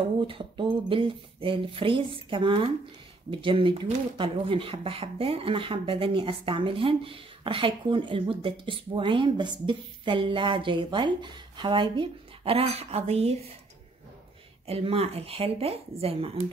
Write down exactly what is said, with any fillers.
وتحطوه بالفريز كمان بتجمدوه وتطلعوهن حبه حبه. انا حابه ذني استعملهن، راح يكون لمده اسبوعين بس بالثلاجه يظل حبايبي. راح اضيف الماء الحلبه زي ما انتم